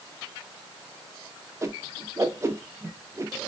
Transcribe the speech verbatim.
(no speech)